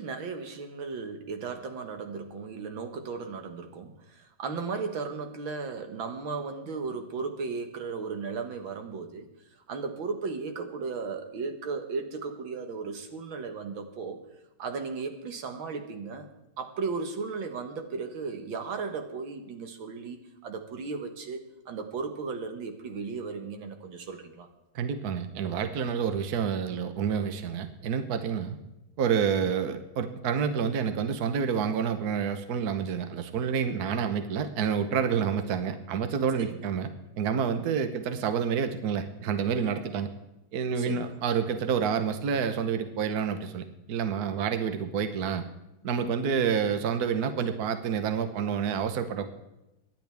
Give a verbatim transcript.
நெறைய விஷயங்கள் எதார்த்தமா நடந்திருக்கும். இல்ல நோக்கத்தோட நடந்திருக்கும். அந்த மாரி தருணத்தில நம்ம வந்து ஒரு பொறுப்பை ஏற்கிற ஒரு நிலைமை வரும்போது, அந்த பொறுப்பை ஏற்கக்கூடிய ஏற்க ஏத்துக்கக்கூடியாத ஒரு சூழ்நிலை வந்தப்போ, அத நீங்க எப்படி சமாளிப்பீங்க? அப்படி ஒரு சூழ்நிலை வந்த பிறகு யாரிட போய் நீங்க சொல்லி, அத புரிய வச்சு, அந்த பொறுப்புகள்ல இருந்து எப்படி வெளிய வருவீங்கன்னு எனக்கு கொஞ்சம் சொல்றீங்களா? கண்டிப்பாங்க. என் வாழ்க்கையில நடந்த ஒரு விஷயம் இதுல உண்மையான விஷயங்க. என்னன்னு பார்த்தீங்கன்னா, ஒரு ஒரு தருணத்தில வந்து எனக்கு வந்து சொந்த வீடு வாங்கணும் அப்படிங்கிற சூழ்நிலை அமைஞ்சதுங்க. அந்த சூழ்நிலையை நானா அமைக்கல. என் உற்றார்கள் அமைச்சாங்க. அமைச்சதோட சரிங்க. நிக்காம, எங்க அம்மா வந்து கிட்டத்தட்ட சபதம் மாரியே வச்சுக்கோங்களேன். அந்த மாரி நடத்திட்டாங்க. இன்னும் இன்னும் சரிங்க. ஒரு கிட்டத்தட்ட ஒரு ஆறு மாசத்துல சொந்த வீட்டுக்கு போயிடலாம்னு அப்படி சொல்லி. இல்லம்மா வாடகை வீட்டுக்கு போய்க்கலாம். நம்மளுக்கு வந்து சொந்த வீடுனா கொஞ்சம் பார்த்து நிதானமா பண்ணணும். அவசரப்பட